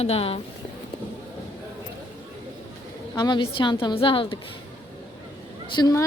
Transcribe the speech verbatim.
Da. Ama biz çantamızı aldık. Şunlar